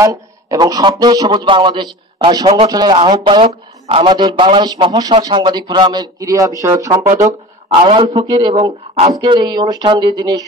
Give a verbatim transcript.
এবং স্বপ্নের সবুজ বাংলাদেশ সংগঠনের আহ্বায়ক, আমাদের বাংলাদেশ মফস্বল সাংবাদিক ফোরামের ক্রীড়া বিষয়ক সম্পাদক আওয়াল ফকির এবং আজকের এই অনুষ্ঠান দিয়ে যিনি